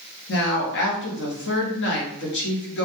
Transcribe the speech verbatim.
Now, after the third night, the chief